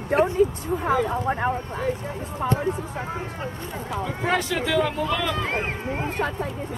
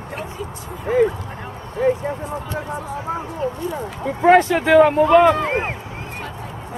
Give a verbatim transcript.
Don't need to have a one hour class. Hey, ¿qué pressure, Dylan? Move up.